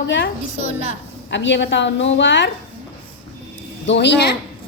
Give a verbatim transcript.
हो गया जी सोलह। अब ये बताओ नौ बार दो ही है